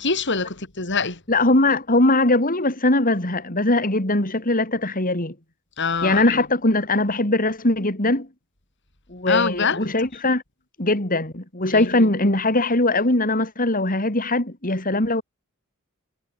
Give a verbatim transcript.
كيش ولا كنتي بتزهقي؟ لا، هم هم عجبوني، بس انا بزهق بزهق جدا بشكل لا تتخيليه. يعني انا اه. حتى كنت انا بحب الرسم جدا، اه و- بجد. وشايفه جدا، وشايفه ان مم. ان حاجه حلوه قوي ان انا مثلا لو ههادي حد، يا سلام لو